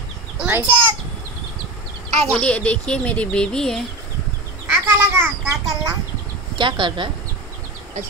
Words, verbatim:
बोलिए देखिए मेरी बेबी है। काका लगा काका ला क्या कर रहा है? अच्छा